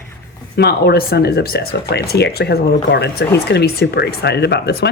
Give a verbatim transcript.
My oldest son is obsessed with plants. He actually has a little garden, so he's going to be super excited about this one.